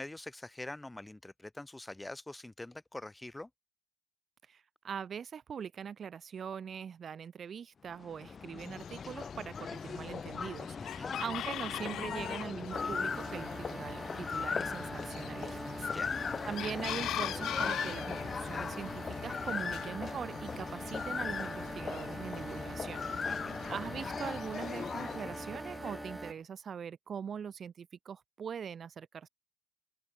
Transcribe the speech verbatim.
medios exageran o malinterpretan sus hallazgos, ¿intentan corregirlo? A veces publican aclaraciones, dan entrevistas o escriben artículos para corregir malentendidos, aunque no siempre llegan al mismo público que los titular- titulares sensacionalistas. Ya. También hay esfuerzos para que las instituciones científicas comuniquen mejor y capaciten a los investigadores en divulgación. Ah, bien. ¿Has visto algunas de estas aclaraciones o te interesa saber cómo los científicos pueden acercarse?